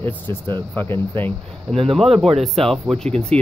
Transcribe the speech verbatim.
It's just a fucking thing. And then the motherboard itself, which you can see